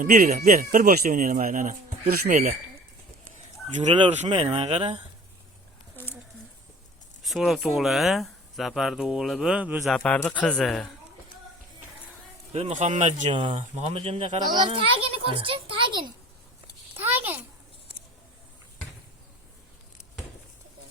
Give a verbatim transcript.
Biriga, ber, bir boshda o'ynaylar mayli, ana. Urushmaylar. Juralar urushmaydi, mana qara. So'rab to'g'la, Zaparning o'g'li bu, bu Zaparning qizi. Bu Muhammadjon. Muhammadjonga qarab qara. Tagini ko'rchi, tagini. Tagini.